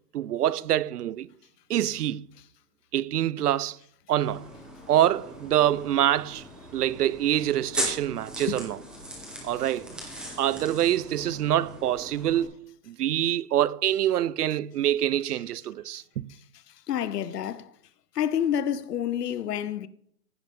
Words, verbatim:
to watch that movie, is he eighteen plus or not, or the match, like the age restriction matches or not. All right, otherwise this is not possible. We or anyone can make any changes to this. I get that. I think that is only when we